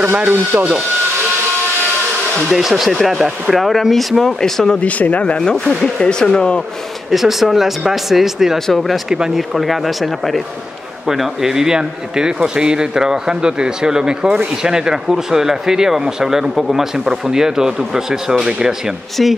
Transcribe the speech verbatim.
formar un todo. De eso se trata. Pero ahora mismo eso no dice nada, ¿no? Porque eso no, esos son las bases de las obras que van a ir colgadas en la pared. Bueno, eh, Vivian, te dejo seguir trabajando, te deseo lo mejor y ya en el transcurso de la feria vamos a hablar un poco más en profundidad de todo tu proceso de creación. Sí.